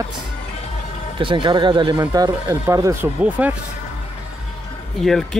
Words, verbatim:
que se encarga de alimentar el par de subwoofers y el